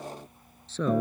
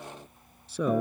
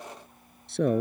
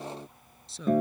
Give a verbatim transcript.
So